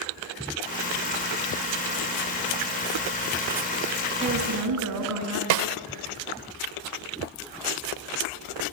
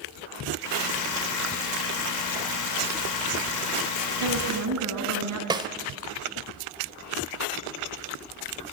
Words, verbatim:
Here's the young girl going up.